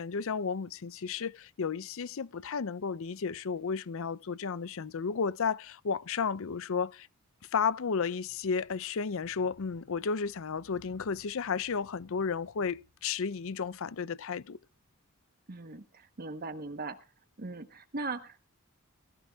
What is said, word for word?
就像我母亲其实有一些些不太能够理解说我为什么要做这样的选择。如果在网上比如说发布了一些，呃，宣言说，嗯，我就是想要做丁克，其实还是有很多人会持以一种反对的态度的。嗯，明白明白。嗯，那